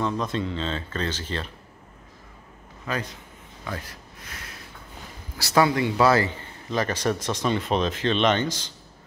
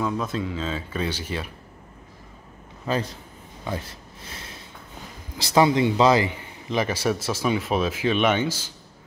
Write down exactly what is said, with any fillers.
Nothing uh, crazy here. Right, right. Standing by, like I said, just only for the few lines.